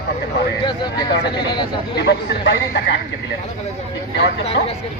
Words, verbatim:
করতে পারে, যে কারণে তিনি বিভক্তির বাইরে তাকে আটকে দিলেন নেওয়ার জন্য